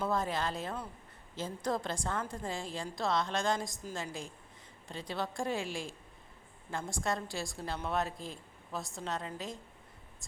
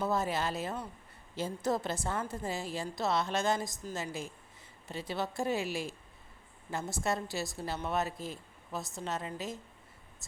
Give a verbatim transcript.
అమ్మవారి ఆలయం ఎంతో ప్రశాంతతని, ఎంతో ఆహ్లాదాన్ని ఇస్తుందండి. ప్రతి ఒక్కరూ వెళ్ళి నమస్కారం చేసుకుని అమ్మవారికి వస్తున్నారండి.